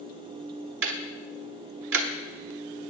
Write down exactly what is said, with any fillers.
(no speech)